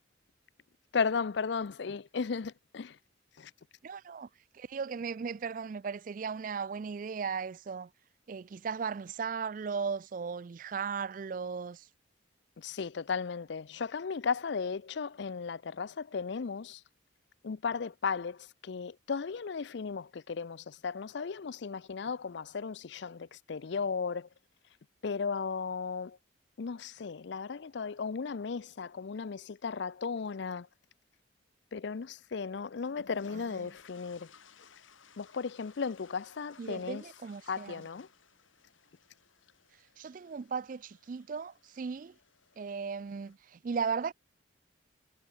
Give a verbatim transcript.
Perdón, perdón, seguí. No, no, que digo que me, me- perdón, me parecería una buena idea eso. Eh, quizás barnizarlos o lijarlos. Sí, totalmente. Yo acá en mi casa, de hecho, en la terraza tenemos un par de pallets que todavía no definimos qué queremos hacer. Nos habíamos imaginado como hacer un sillón de exterior, pero no sé, la verdad que todavía, o una mesa, como una mesita ratona, pero no sé, no, no me termino de definir. Vos, por ejemplo, en tu casa Y depende tenés cómo patio, sea. ¿no? Yo tengo un patio chiquito, sí, em, y la verdad